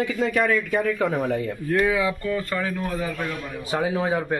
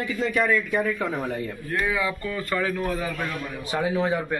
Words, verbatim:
कितने क्या रेट क्या रेट का होने वाला है ये? ये आपको साढ़े नौ हजार रुपए का साढ़े नौ हजार रुपए